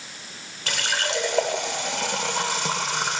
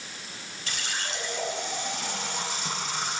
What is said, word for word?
(no speech)